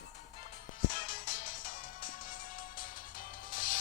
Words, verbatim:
(no speech)